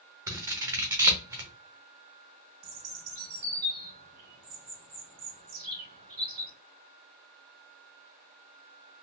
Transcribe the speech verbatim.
(no speech)